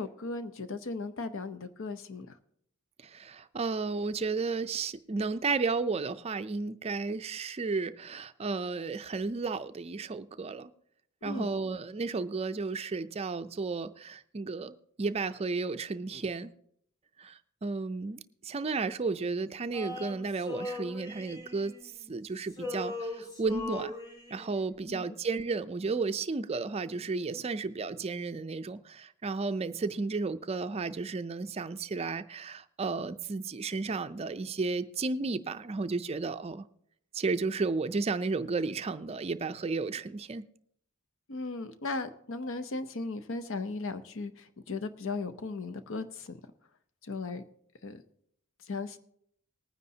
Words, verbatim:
首歌你觉得最能代表你的个性呢？呃，我觉得是能代表我的话，应该是，呃，很老的一首歌了。然嗯。后那首歌就是叫做那个《野百合也有春天》。嗯，相对来说，我觉得它那个歌能 I'm 代表我，是因为它那个歌 sorry, 词就是比较 so 温暖，然后比较 sorry. 坚韧。我觉得我性格的话，就是也算是比较坚韧的那种。然后每次听这首歌的话，就是能想起来，呃，自己身上的一些经历吧，然后就觉得，哦，其实就是我就像那首歌里唱的“野百合也有春天”。嗯，那能不能先请你分享一两句你觉得比较有共鸣的歌词呢？就来，呃，详细